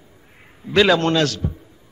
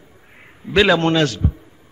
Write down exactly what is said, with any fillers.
بلا مناسبة.